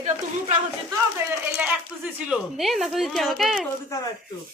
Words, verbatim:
এটা তো মোটা হচ্ছে তো, এটা এক কেজি ছিল। দে না তো দিতে আমাকে।